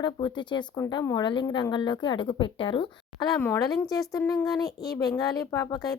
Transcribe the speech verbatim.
కూడా పూర్తి చేసుకుంటా మోడలింగ్ రంగంలోకి అడుగుపెట్టారు. అలా మోడలింగ్ చేస్తుండగానే ఈ బెంగాలీ పాపకైతే